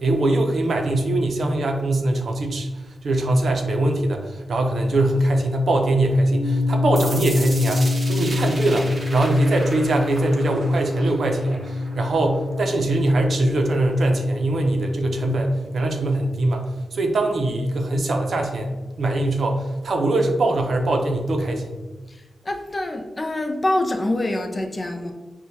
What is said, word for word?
诶，我又可以买进去，因为你相信一家公司呢长期持就是长期来是没问题的，然后可能就是很开心，它暴跌你也开心，它暴涨你也开心啊，就是你看对了，然后你可以再追加，可以再追加五块钱、六块钱，然后但是其实你还是持续的赚赚赚钱，因为你的这个成本原来成本很低嘛，所以当你一个很小的价钱买进去之后，它无论是暴涨还是暴跌，你都开心。那那嗯、呃，暴涨我也要再加吗？